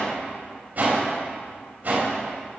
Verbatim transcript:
(no speech)